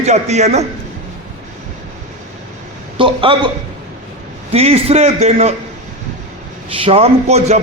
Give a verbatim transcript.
जाती है ना। तो अब तीसरे दिन शाम को जब